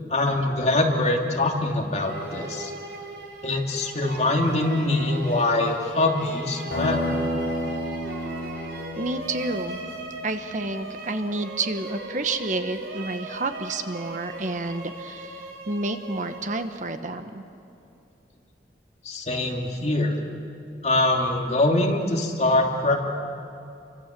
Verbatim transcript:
I'm glad we're talking about this. It's reminding me why hobbies matter. Me too. I think I need to appreciate my hobbies more and make more time for them. Same here. I'm going to start